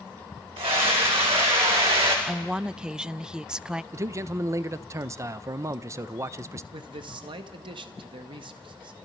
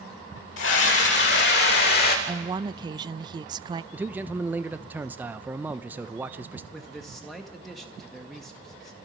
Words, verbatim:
On one occasion, he exclaimed, "The two gentlemen lingered at the turnstile for a moment or so to watch his... with this slight addition to their resources.